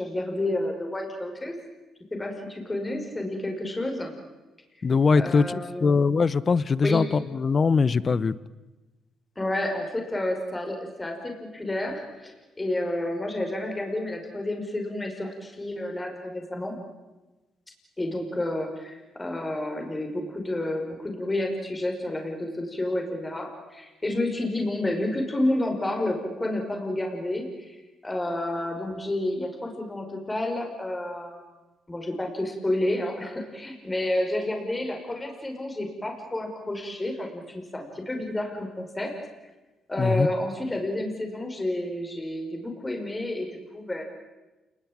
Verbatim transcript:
J'ai regardé euh, The White Lotus. Je sais pas si tu connais, si ça te dit quelque chose. The White Lotus, Euh, euh, ouais, je pense que j'ai déjà entendu oui, le nom, mais j'ai pas vu. ouais, en fait, euh, ça- c'est assez populaire. Et euh, moi, j'avais jamais regardé, mais la troisième saison est sortie euh, là très récemment. Et donc, euh, euh, il y avait beaucoup de, beaucoup de bruit à ce sujet sur les réseaux sociaux, et cetera. Et je me suis dit, bon, ben, vu que tout le monde en parle, pourquoi ne pas regarder? Euh, donc, j'ai, il y a trois saisons au total. Euh, bon, je vais pas te spoiler, hein, mais euh, j'ai regardé la première saison, j'ai pas trop accroché. Enfin, je me suis dit, c'est un petit peu bizarre comme concept. Euh, Mhm. Ensuite, la deuxième saison, j'ai j'ai- j'ai beaucoup aimé et du coup, ben,